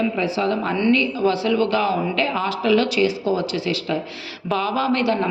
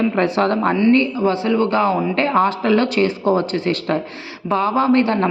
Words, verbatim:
ప్రసాదం అన్ని వసలుగా ఉంటే హాస్టల్లో చేసుకోవచ్చు సిస్టర్. బాబా మీద